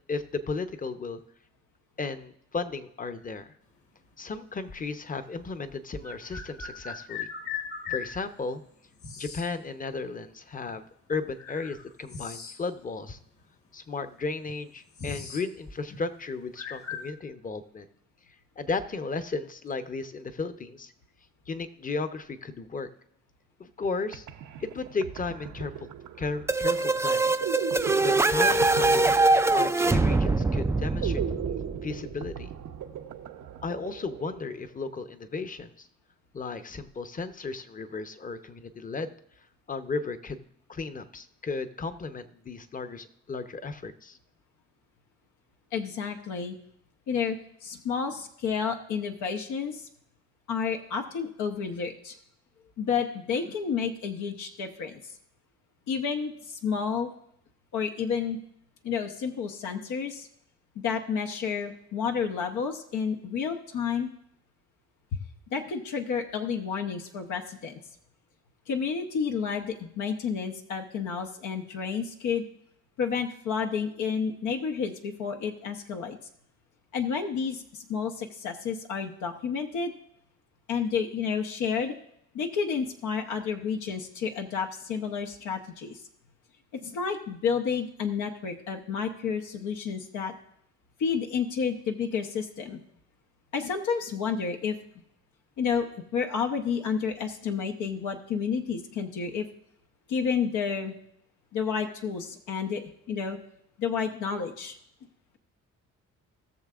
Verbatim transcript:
if the political will and funding are there. Some countries have implemented similar systems successfully. For example, Japan and Netherlands have urban areas that combine flood walls, smart drainage, and green infrastructure with strong community involvement. Adapting lessons like this in the Philippines, unique geography could work. Of course, it would take time and careful, care, careful planning, but pilot projects in the key regions could demonstrate feasibility. I also wonder if local innovations, like simple sensors in rivers or community-led uh, river could cleanups, could complement these larger larger efforts. Exactly. You know, small scale innovations are often overlooked, but they can make a huge difference. Even small or even, you know, simple sensors that measure water levels in real time that could trigger early warnings for residents. Community led maintenance of canals and drains could prevent flooding in neighborhoods before it escalates. And when these small successes are documented and they, you know shared, they could inspire other regions to adopt similar strategies. It's like building a network of micro solutions that feed into the bigger system. I sometimes wonder if you know we're already underestimating what communities can do if given the the right tools and you know the right knowledge.